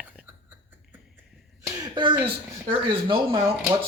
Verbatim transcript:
There is there is no mount whatsoever.